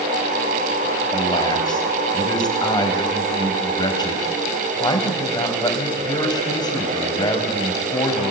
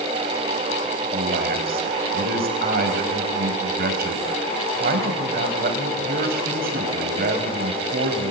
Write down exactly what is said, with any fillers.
Alas, it is I that have made you wretched. Why did you not let me hear of Israel rather than pour the